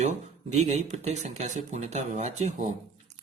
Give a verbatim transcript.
दी गई प्रत्येक संख्या से पूर्णतः विभाज्य हो।